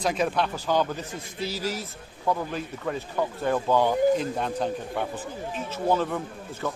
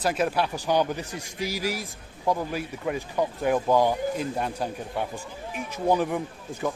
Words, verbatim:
Downtown Paphos Harbour, this is Stevie's, probably the greatest cocktail bar in downtown Paphos. Each one of them has got